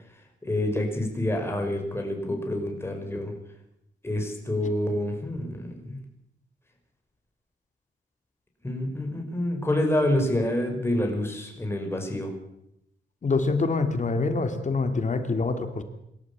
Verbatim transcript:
Eh, ya existía, a ver, ¿cuál le puedo preguntar yo? Esto... hmm, mm, mm, mm, mm. ¿Cuál es la velocidad de la luz en el vacío? doscientos noventa y nueve mil novecientos noventa y nueve kilómetros por